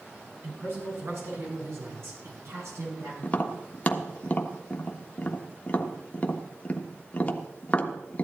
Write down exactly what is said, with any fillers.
And Percival thrust at him with his lance, and cast him down.